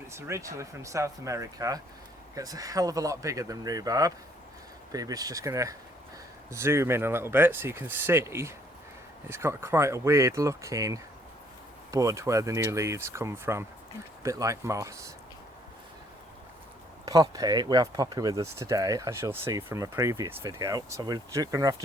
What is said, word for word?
It's originally from South America. Gets a hell of a lot bigger than rhubarb. Baby's just going to zoom in a little bit so you can see it's got quite a weird looking bud where the new leaves come from, a bit like moss. Poppy, we have Poppy with us today, as you'll see from a previous video, so we're going to have to